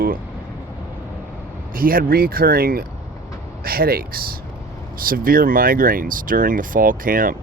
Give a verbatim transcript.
he had recurring headaches, severe migraines during the fall camp.